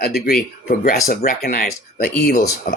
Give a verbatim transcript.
a degree progressive, recognize the evils of